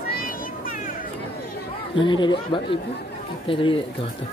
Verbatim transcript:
Mana dedek bab ibu? Kita lihat tu tu.